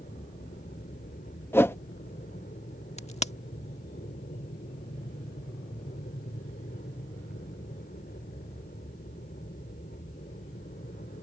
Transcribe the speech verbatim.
(no speech)